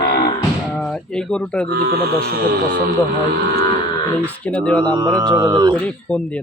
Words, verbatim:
এই গরুটা যদি কোনো দর্শকের পছন্দ হয় স্ক্রিনে দেওয়া নাম্বারে যোগাযোগ করে ফোন দিয়ে